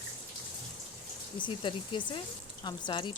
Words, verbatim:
इसी तरीके से हम सारी